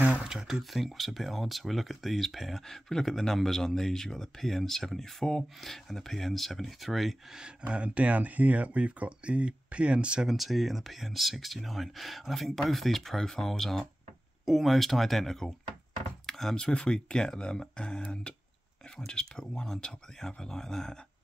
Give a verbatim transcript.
out, which I did think was a bit odd. So we look at these pair. If we look at the numbers on these, you've got the P N seventy-four and the P N seventy-three. Uh, and down here, we've got the P N seventy and the P N sixty-nine. And I think both these profiles are almost identical. Um, so if we get them, and if I just put one on top of the other like that,